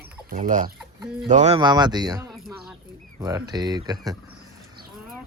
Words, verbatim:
ਲੈ ਦੋਵੇਂ ਮਾਵਾਂ ਧੀਆਂ ਬਸ ਠੀਕ